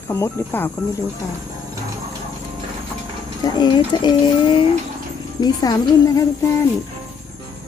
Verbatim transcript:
เขามุดหรือเปล่าก็ไม่รู้ค่ะจ๊ะเอ๋จ๊ะเอ๋มีสามรุ่นนะคะทุกท่าน